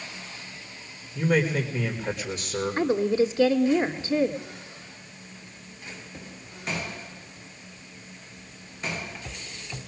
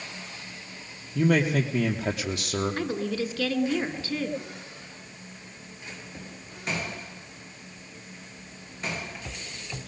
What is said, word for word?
You may think me impetuous, sir. I believe it is getting nearer, too.